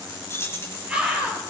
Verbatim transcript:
(no speech)